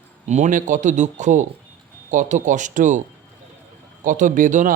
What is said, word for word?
মনে কত দুঃখ, কত কষ্ট, কত বেদনা